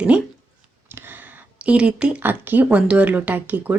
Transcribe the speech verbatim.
ಹಾಕ್ತೀನಿ. ಈ ರೀತಿ ಅಕ್ಕಿ ಒಂದೂವರೆ ಲೋಟ ಅಕ್ಕಿ ಕೂಡ